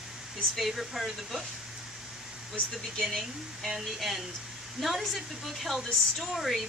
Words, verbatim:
His favorite part of the book was the beginning and the end. Not as if the book held a story,